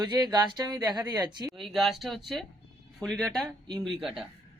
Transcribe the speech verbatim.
তো যে গাছটা আমি দেখাতে যাচ্ছি, ওই গাছটা হচ্ছে ফ্লোরিডাটা ইমব্রিকাটা।